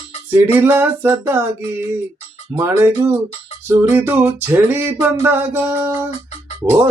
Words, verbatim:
ಸಿಡಿಲ ಸದ್ದಾಗಿ ಮಳೆಯು ಸುರಿದು ಚಳಿ ಬಂದಾಗ ಓ